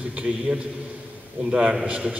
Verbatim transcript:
gecreëerd om daar een stuk